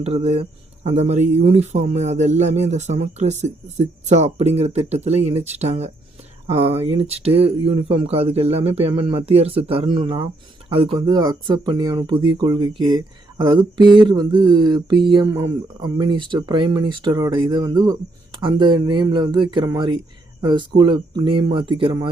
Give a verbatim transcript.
பண்ணுறது, அந்த மாதிரி யூனிஃபார்மு அது எல்லாமே இந்த சமக்கர சி சிக்ஸா அப்படிங்கிற திட்டத்தில் இணைச்சிட்டாங்க. இணைச்சிட்டு யூனிஃபார்ம் காதுக்கு எல்லாமே பேமெண்ட் மத்திய அரசு தரணுன்னா அதுக்கு வந்து அக்செப்ட் பண்ணி அவனு புதிய கொள்கைக்கு, அதாவது பேர் வந்து பிஎம் மினிஸ்டர் பிரைம் மினிஸ்டரோட இதை வந்து அந்த நேமில் வந்து வைக்கிற மாதிரி, ஸ்கூலை நேம் மாற்றிக்கிற மாதிரி